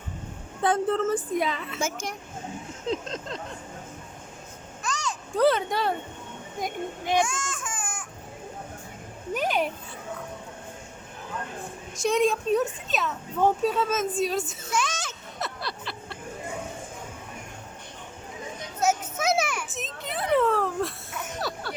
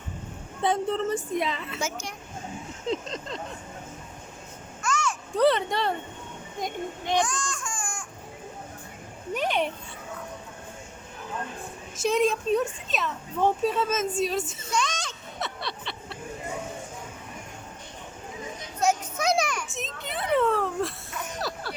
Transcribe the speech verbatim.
Durmuş ya. Bakın. Dur dur. Ne, ne yapıyorsun? Ne? Şey yapıyorsun ya. Vampire benziyorsun. Çek. Çeksene. Çekiyorum.